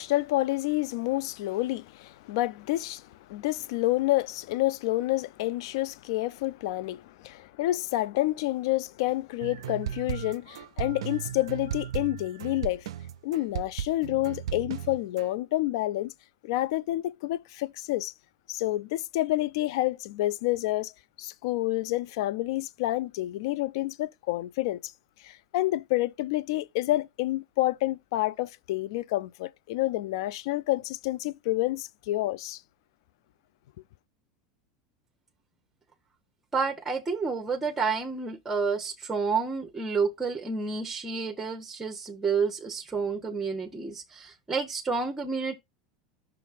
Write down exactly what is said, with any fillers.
Digital policies move slowly, but this this slowness, you know, slowness ensures careful planning. You know, sudden changes can create confusion and instability in daily life. You know, national rules aim for long-term balance rather than the quick fixes. So this stability helps businesses, schools, and families plan daily routines with confidence. And the predictability is an important part of daily comfort. You know, the national consistency prevents chaos. But I think over the time, uh, strong local initiatives just builds strong communities. Like strong communities